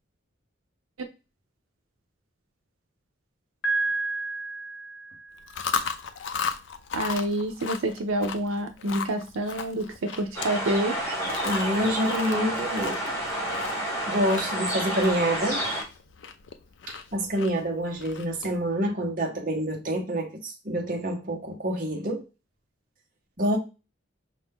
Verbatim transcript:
Aí, se você tiver alguma indicação do que você curte fazer, Ah, eu geralmente gosto de fazer caminhada. Faço caminhada algumas vezes na semana, quando dá também no meu tempo, né? Que meu tempo é um pouco corrido. Gosto